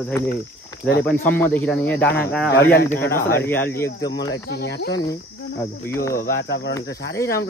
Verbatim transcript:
जहिले जहिले पनि सम्म देखिरहने यहाँ डाँडा काँडा हरियाली देख्दा हरियाली एकदम मलाई चाहिँ यहाँ छ नि यो वातावरण चाहिँ साह्रै राम्रो